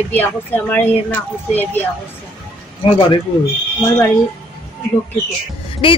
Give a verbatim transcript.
বিয়া করছে আমার হে মা করছে বিয়া করছে আমার বাড়ি কই আমার বাড়ি লক্ষ্মীপুর।